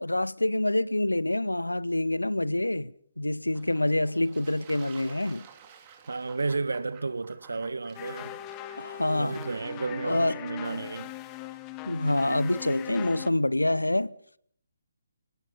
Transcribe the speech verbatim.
रास्ते के मजे क्यों लेने हैं, वहां लेंगे ना मजे, जिस चीज के मजे असली कुदरत के मजे हैं। हाँ वैसे वेदर तो बहुत अच्छा है भाई वहाँ पे। हाँ। हम तो हैं गर्मी का रा- मौसम में जाने का। हाँ अभी चलते हैं, मौसम बढ़िया है।